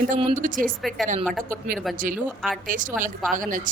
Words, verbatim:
ఇంతకు ముందుకు చేసి పెట్టారనమాట కొత్తిమీర బజ్జీలు. ఆ టేస్ట్ వాళ్ళకి బాగా నచ్చి